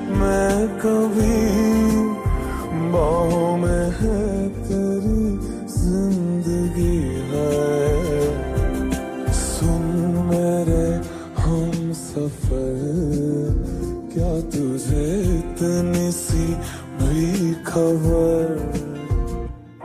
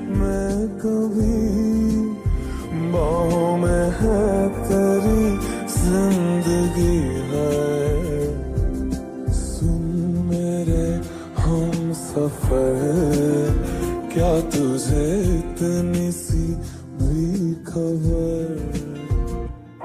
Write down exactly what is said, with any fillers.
मैं कभी बाहों में है तेरी जिंदगी है, सुन मेरे हम सफर, क्या तुझे इतनी सी भी खबर